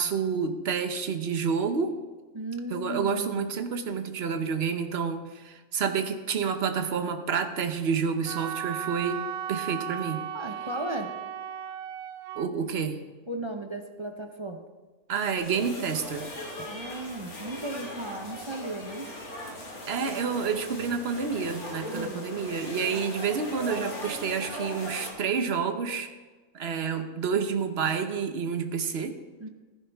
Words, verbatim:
faço teste de jogo. Hum. Eu, eu gosto muito, sempre gostei muito de jogar videogame, então saber que tinha uma plataforma para teste de jogo e software foi perfeito para mim. Ah, qual é? O, o quê? O nome dessa plataforma? Ah, é Game Tester. Ah, não ouvi falar, não sabia, né? É, eu, eu descobri na pandemia, na época da pandemia. E aí, de vez em quando, eu já testei acho que uns três jogos, é, dois de mobile e um de P C.